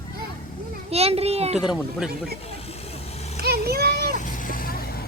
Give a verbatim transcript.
ಏನ್ರಿ ಹುಟ್ಟಿದ್ರ ಮುಂದೆ ಬಿಡಿ ಬಿಡಿ